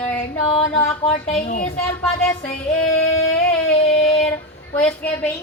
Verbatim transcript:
No, no corte y el padecer, pues que